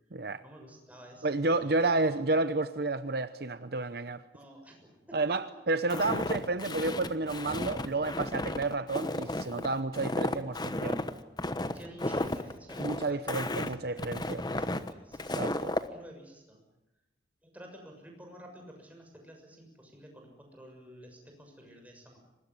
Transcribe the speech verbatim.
Ya. No me gustaba eso. Pues yo, yo era, yo era el que construía las murallas chinas, no te voy a engañar. No, Además, pero se notaba mucha diferencia porque yo fue el primero en mando, luego me pasé a teclado y ratón y se notaba mucha diferencia en construcción. ¿qué es la diferencia? Mucha diferencia, mucha diferencia. Pues fíjate que no he visto. Yo trato de construir por más rápido que presiones las teclas, es imposible con un control este construir de esa manera.